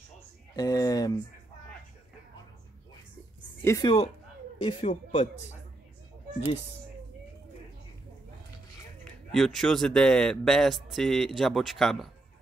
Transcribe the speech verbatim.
um, if you if you put this, you choose the best jabuticaba.